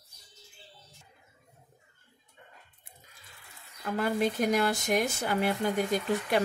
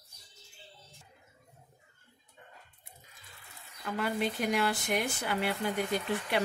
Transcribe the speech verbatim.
আমার মেখে নেওয়া শেষ। আমি আপনাদেরকে একটু